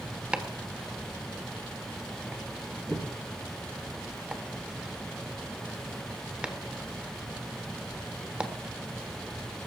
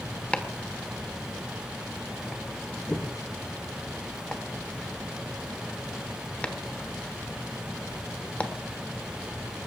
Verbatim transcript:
(no speech)